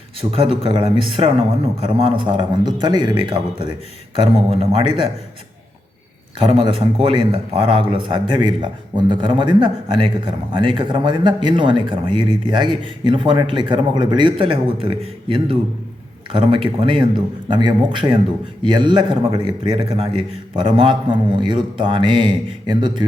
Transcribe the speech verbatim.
ಸುಖ ದುಃಖಗಳ ಮಿಶ್ರಣವನ್ನು ಕರ್ಮಾನುಸಾರ ಹೊಂದುತ್ತಲೇ ಇರಬೇಕಾಗುತ್ತದೆ. ಕರ್ಮವನ್ನು ಮಾಡಿದ ಕರ್ಮದ ಸಂಕೋಲೆಯಿಂದ ಪಾರಾಗಲು ಸಾಧ್ಯವೇ ಇಲ್ಲ. ಒಂದು ಕರ್ಮದಿಂದ ಅನೇಕ ಕರ್ಮ, ಅನೇಕ ಕರ್ಮದಿಂದ ಇನ್ನೂ ಅನೇಕ ಕರ್ಮ, ಈ ರೀತಿಯಾಗಿ ಇನ್ಫಿನಿಟ್ಲಿ ಕರ್ಮಗಳು ಬೆಳೆಯುತ್ತಲೇ ಹೋಗುತ್ತವೆ. ಎಂದು ಕರ್ಮಕ್ಕೆ ಕೊನೆಯೆಂದು, ನಮಗೆ ಮೋಕ್ಷ ಎಂದು, ಎಲ್ಲ ಕರ್ಮಗಳಿಗೆ ಪ್ರೇರಕನಾಗಿ ಪರಮಾತ್ಮನು ಇರುತ್ತಾನೆ ಎಂದು ತಿಳಿ